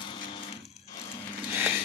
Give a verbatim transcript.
(no speech)